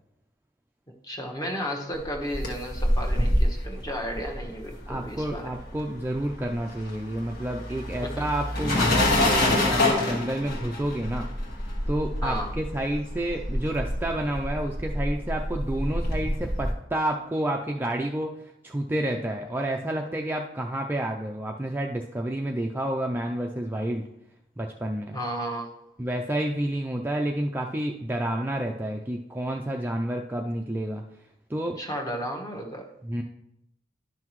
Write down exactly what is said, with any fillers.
अच्छा, मैंने आज तक कभी जंगल सफारी नहीं की, इस पे मुझे आइडिया नहीं है बिल्कुल भी आपको इस बारे आपको ज़रूर करना चाहिए ये, मतलब एक ऐसा आपको माहौल मिलेगा, आप जंगल में घुसोगे ना तो में। आपके हाँ। साइड से जो रास्ता बना हुआ है उसके साइड से आपको दोनों साइड से पत्ता आपको आपकी गाड़ी को छूते रहता है, और ऐसा लगता है कि आप कहाँ पे आ गए हो। आपने शायद डिस्कवरी में देखा होगा मैन वर्सेस वाइल्ड बचपन में, हाँ हाँ वैसा ही फीलिंग होता है, लेकिन काफ़ी डरावना रहता है कि कौन सा जानवर कब निकलेगा। तो अच्छा, डरावना रहता है। हम्म,